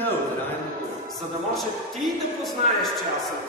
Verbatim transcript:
Добре. За да може ти да познаеш, че аз съм